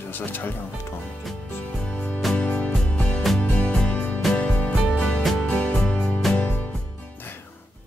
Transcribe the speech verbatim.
그래서 촬영을 도와주고